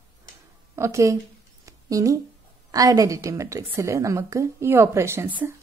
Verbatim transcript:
okay, ഇനി identity മെട്രിക്സിൽ നമുക്ക് ഈ ഓപ്പറേഷൻസ്